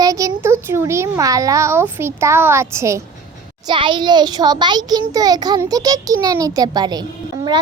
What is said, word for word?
কিন্তু চুড়ি, মালা ও ফিতাও আছে। চাইলে সবাই কিন্তু এখান থেকে কিনে নিতে পারে। আমরা